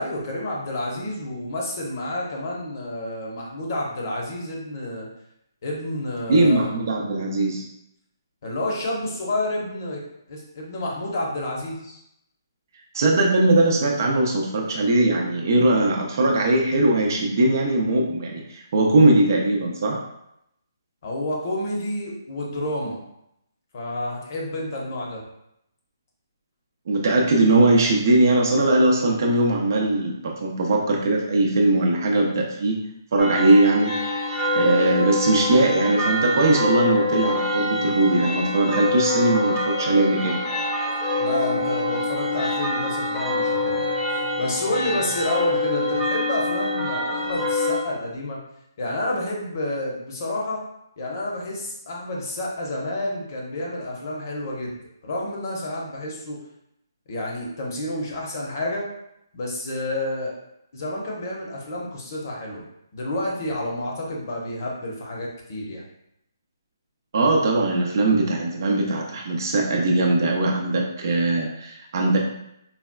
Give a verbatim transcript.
ايوه كريم عبد العزيز، ومثل معاه كمان آه، محمود عبد العزيز ابن ابن مين آه، محمود عبد العزيز؟ اللي هو الشاب الصغير ابن اس- ابن محمود عبد العزيز. تصدق الفيلم ده انا سمعت عنه بس ما اتفرجتش عليه، يعني ايه رأيك اتفرج عليه؟ حلو هيشدني يعني مو يعني هو كوميدي تقريبا صح؟ هو كوميدي ودراما، فهتحب انت النوع ده. متأكد ان هو هيشدني؟ انا اصلا بقالي اصلا كام يوم عمال بف- بفكر كده في اي فيلم ولا حاجة ابدأ فيه اتفرج عليه يعني. آه بس مش لاقي يعني، فانت كويس والله انه قلت لي على حوار بيت الروبي ده، انا ما اتفرج- دخلتوش السينما وما اتفرجتش عليه قبل كده. لا انت لو اتفرجت على الفيلم ده صدقني مش هتندم. بس قول لي بس الاول كده، انت بتحب افلام احمد السقا القديمه؟ يعني انا بحب بصراحه، يعني انا بحس احمد السقا زمان كان بيعمل افلام حلوه جدا، رغم ان انا ساعات بحسه يعني تمثيله مش احسن حاجه. بس آه، زمان كان بيعمل افلام قصتها حلوه، دلوقتي على ما اعتقد بقى بيهبل في حاجات كتير يعني. اه طبعا الافلام بتاعت زمان بتاعت احمد السقا دي جامدة قوي. عندك آه عندك